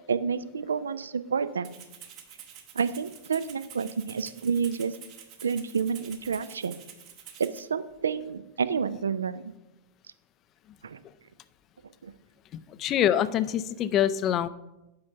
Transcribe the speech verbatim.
It makes people want to support them. I think that networking is really just good human interaction. It's something anyone can learn. True, authenticity goes along.